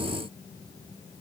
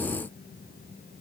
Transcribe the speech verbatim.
(no speech)